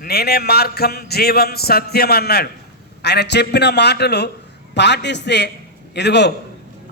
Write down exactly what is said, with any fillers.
నేనే మార్గం, జీవం, సత్యం అన్నాడు. ఆయన చెప్పిన మాటలు పాటిస్తే ఇదిగో